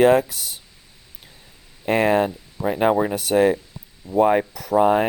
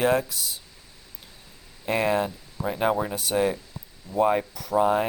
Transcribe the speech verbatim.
x, and right now we're going to say y prime